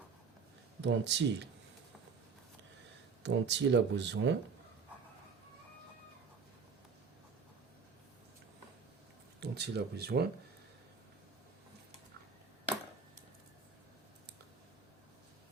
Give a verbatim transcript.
dont il, dont il a besoin dont il a besoin